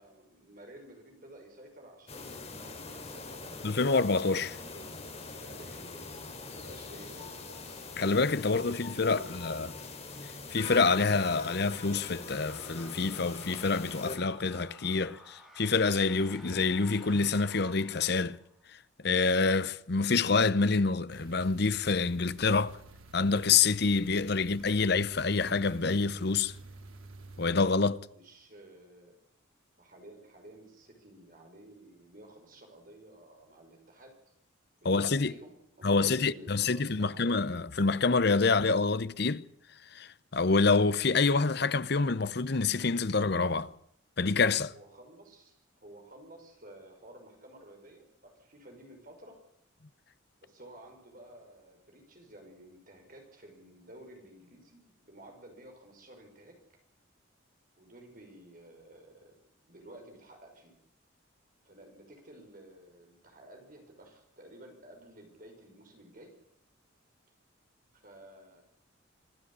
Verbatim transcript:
ريال مدريد بدأ يسيطر على الشامبيونز ألفين وأربعتاشر. خلي بالك انت برضه في الفرق، في فرق عليها عليها فلوس في الت- في الفيفا، وفي فرق بتوقف لها قيدها كتير. في فرقة زي اليوفي، زي اليوفي كل سنة في قضية فساد. آه، مفيش قواعد مالي نظ- بقى نضيف في انجلترا. عندك السيتي بيقدر يجيب اي لعيب في اي حاجة بأي فلوس، وده غلط. مش حاليا حاليا السيتي عليه مية وخمستاشر قضية مع الاتحاد هو بيدافع السيتي فيهم، هو قضايا السيتي هو رسمية مع السيتي في الاتحاد. المحكمة في المحكمة الرياضية عليه قواضي كتير. ولو في اي واحد اتحكم فيهم المفروض ان السيتي ينزل درجة رابعة، فدي كارثة. هو خلص هو خلص آه، حوار المحكمة الرياضية بتاعت الفيفا دي من فترة، بس هو عنده بقى بريتشز يعني انتهاكات في الدوري الإنجليزي بمعدل مية وخمستاشر انتهاك، ودول بي آه، دلوقتي بيتحقق فيهم. فنتيجة ال- التحقيقات دي هتبقى في تقريبا قبل بداية الموسم الجاي. ف